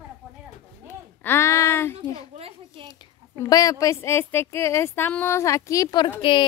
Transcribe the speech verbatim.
Ah, bueno, pues este que estamos aquí porque